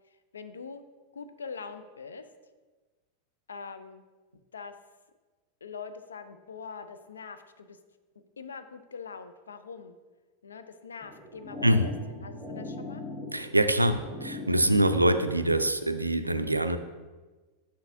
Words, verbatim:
wenn du gut gelaunt bist, ähm, dass Leute sagen, boah, das nervt, du bist immer gut gelaunt. Warum? Ne, das nervt, geh mal woanders hin. Hattest du das schon mal? Ja klar. Und das sind auch Leute, die das äh, die dann gern